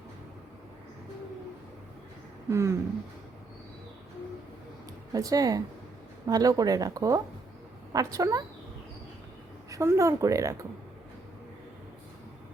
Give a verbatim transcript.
হুম হয়েছে, ভালো করে রাখো, পারছো না? সুন্দর করে রাখো।